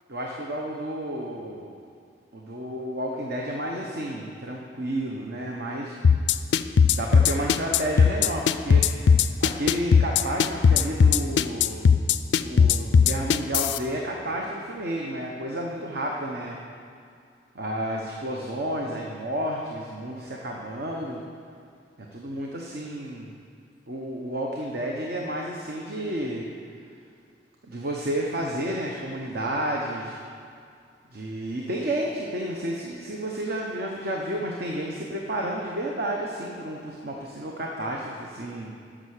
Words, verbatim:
Eu acho que igual o do, o do Walking Dead é mais assim, tranquilo, né? Mais dá pra ter uma estratégia legal, porque aquele catástrofe ali do, do Guerra Mundial Z é catástrofe mesmo, é coisa muito rápida, né? As explosões, as mortes, o mundo se acabando, é tudo muito assim. O Walking Dead ele é mais assim de, de você fazer, né, as comunidades. De, e tem gente, tem, não sei se, se você já, já, já viu, mas tem gente se preparando de verdade assim, para uma possível catástrofe. Assim.